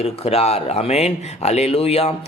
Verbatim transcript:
இருக்கிறார். ஆமென். அல்லேலூயா.